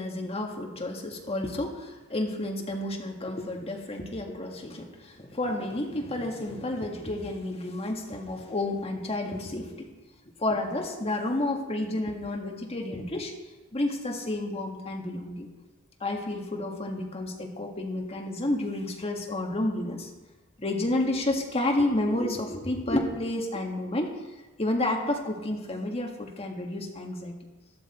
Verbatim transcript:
how food choices also influence emotional comfort differently across regions. For many people, a simple vegetarian meal reminds them of home and childhood safety. For others, the aroma of regional non-vegetarian dish brings the same warmth and belonging. I feel food often becomes a coping mechanism during stress or loneliness. Regional dishes carry memories of people, place, and moment. Even the act of cooking familiar food can reduce anxiety.